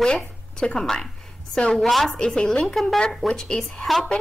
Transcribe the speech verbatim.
with to combine. So was is a Lincoln verb, which is helping